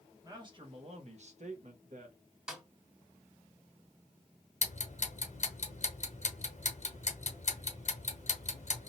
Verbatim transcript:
Master Maloney's statement that